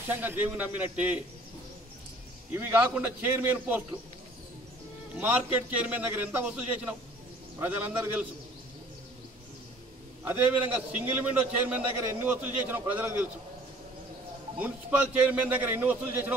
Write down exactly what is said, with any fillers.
ముఖ్యంగా దేవుని నమ్మినట్టే. ఇవి కాకుండా చైర్మన్ పోస్టులు, మార్కెట్ చైర్మన్ దగ్గర ఎంత వసూలు చేసినాం ప్రజలందరికీ తెలుసు. అదేవిధంగా సింగిల్ విండో చైర్మన్ దగ్గర ఎన్ని వసూలు చేసినాం ప్రజలకు తెలుసు. మున్సిపల్ చైర్మన్ దగ్గర ఎన్ని వసూలు చేసినాం